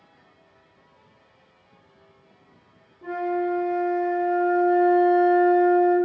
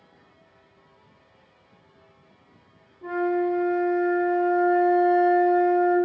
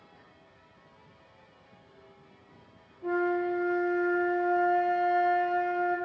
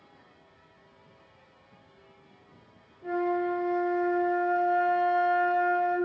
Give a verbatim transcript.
(no speech)